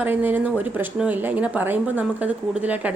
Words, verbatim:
പറയുന്നതിനൊന്നും ഒരു പ്രശ്നവും ഇല്ല. ഇങ്ങനെ പറയുമ്പോൾ നമുക്കത് കൂടുതലായിട്ട്